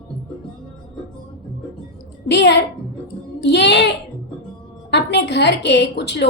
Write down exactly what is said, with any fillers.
dear, ये अपने घर के कुछ लोग